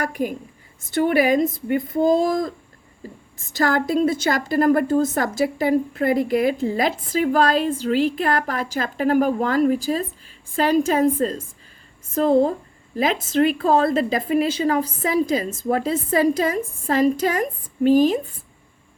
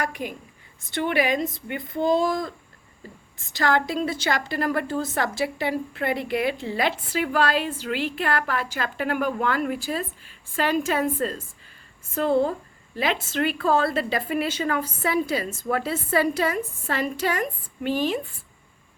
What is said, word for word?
Talking. Students, before starting the chapter number two, subject and predicate, let's revise, recap our chapter number one, which is sentences. So, let's recall the definition of sentence. What is sentence? Sentence means